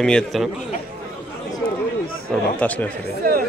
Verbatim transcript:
مية درهم ربعطاش ألف ريال.